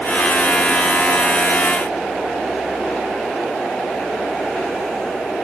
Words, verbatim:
(no speech)